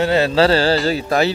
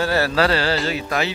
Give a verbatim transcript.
옛날에 여기 따위